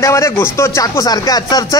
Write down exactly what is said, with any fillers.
त्यामध्ये घुसतो चाकू सारखा चरचर